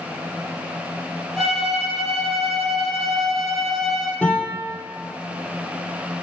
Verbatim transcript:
(no speech)